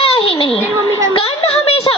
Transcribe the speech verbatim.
ही नहीं। कंठ हमेशा